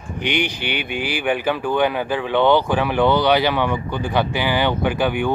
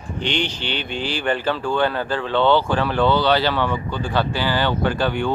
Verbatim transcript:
He she we welcome to another vlog Khurram vlog. आज हम आपको दिखाते हैं ऊपर का व्यू।